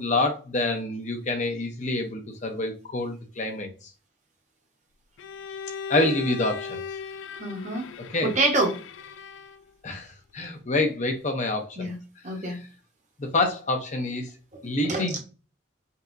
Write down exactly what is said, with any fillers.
lot, then you can easily able to survive cold climates. I will give you the options. Uh-huh. Okay, Potato. wait, wait for my Yeah. options. Okay. The first option is leafy